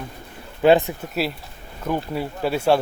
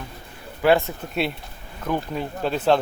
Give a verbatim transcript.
Персик такий крупний, п'ятдесят